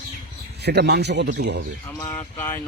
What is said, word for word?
সেটা মাংস কতটুকু হবে? আমার প্রায়